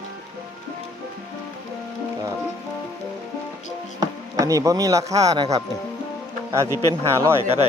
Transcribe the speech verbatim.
อันนี้บ่มีราคานะครับอาจจะเป็นห้าร้อยก็ได้